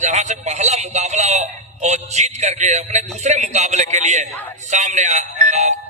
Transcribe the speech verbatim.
जहां से पहला मुकाबला और जीत करके अपने दूसरे मुकाबले के लिए सामने आ, आ,